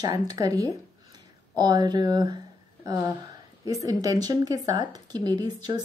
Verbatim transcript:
chant करिए और इस इंटेंशन के साथ कि मेरी जो